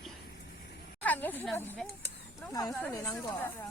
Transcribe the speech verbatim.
看着是，那是谁难过？